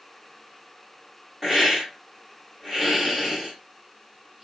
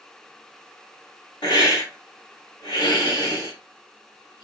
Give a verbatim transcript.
(no speech)